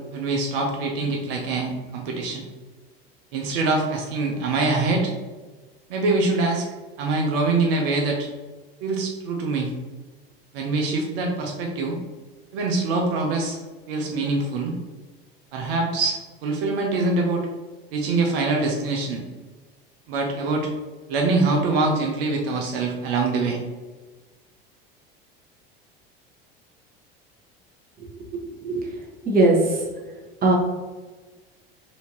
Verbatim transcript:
when we stop treating it like a competition. Instead of asking, am I ahead? Maybe we should ask, am I growing in a way that feels true to me? When we shift that perspective, even slow progress feels meaningful. Perhaps fulfillment isn't about reaching a final destination, but about learning how to walk gently with ourselves along the way. Yes. Uh,